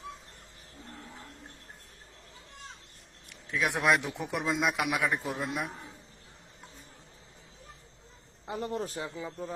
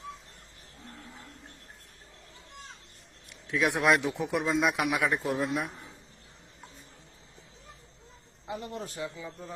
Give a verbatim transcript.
ঠিক আছে ভাই, দুঃখ করবেন না, কান্নাকাটি করবেন না। আল্লাহ ভরসা, এখন আপনারা